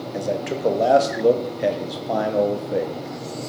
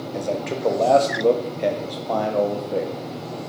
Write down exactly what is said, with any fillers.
as I took a last look at his fine old face.